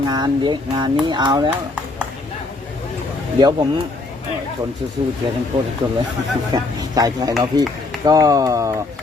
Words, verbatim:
งานเดี๋ยวงานนี้เอาแล้วเดี๋ยวผมชนสู้ๆเชียร์ทั้งโคตรชนเลยใจใจเนาะพี่ก็